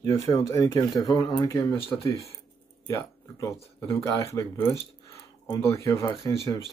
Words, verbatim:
Je filmt één keer met telefoon, andere keer met statief. Ja, dat klopt. Dat doe ik eigenlijk bewust. Omdat ik heel vaak geen zin heb